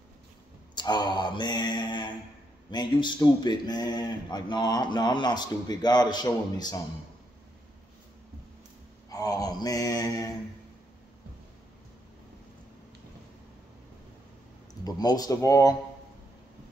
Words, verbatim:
Oh, man. Man, you stupid, man. Like, no, I'm, no, I'm not stupid. God is showing me something. Oh, man. But most of all,